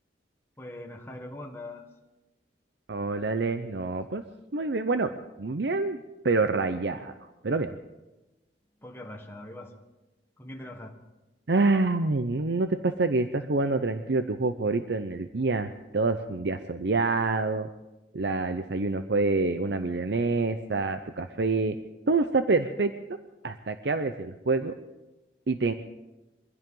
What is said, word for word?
Buenas, Jairo, ¿cómo andás? Órale, no, pues muy bien. Bueno, bien, pero rayado. Pero bien. ¿Por qué rayado? ¿Qué pasa? ¿Con quién te enojas? Ay, ¿no te pasa que estás jugando tranquilo tu juego favorito en el día? Todo es un día soleado, la, el desayuno fue una milanesa, tu café, todo está perfecto hasta que abres el juego y te